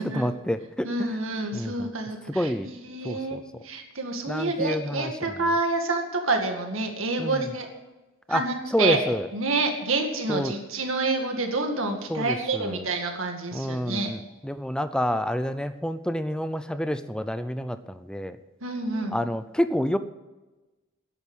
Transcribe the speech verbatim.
ちょっと待って。うんうん、うん、そうかそうか。すごい、そうそうへえ。そう。でもそういう、なんていうえレンタ話になカー屋さんとかでもね、英語でうん。あ、話しそうでて、す。ね、現地のそう。実地の英語でどんどん鍛そうです。えれるみたいな感じでうすよね。ん。でもなんか、あれだね、ほんとに日本語喋る人が誰もいなかったので、うんうん。あの、結構よ